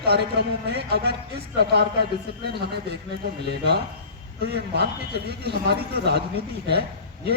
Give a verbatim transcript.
कार्यक्रमों में अगर इस प्रकार का डिसिप्लिन हमें देखने को मिलेगा तो ये मान के चलिए कि हमारी जो राजनीति है ये